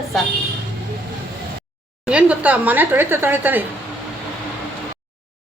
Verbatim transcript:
ಏನು ಗೊತ್ತಾ, ಮನೆ ತೊಳಿತಾ ತೊಳಿತಾನೆ